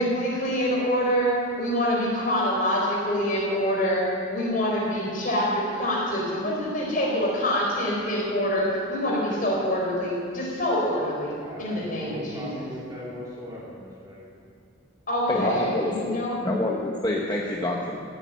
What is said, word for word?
biblically in order. We want to be chronologically in order. We want to be chapter content. What's the thing? Table of contents in order. We want to be so orderly, just so orderly in the name of Jesus. Whatsoever, Miss Peggy. Okay. No. I wanted to say thank you, Doctor